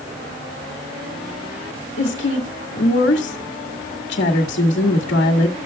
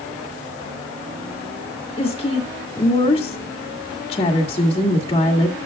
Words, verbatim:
Is Keith worse?" chattered Susan with dry lip.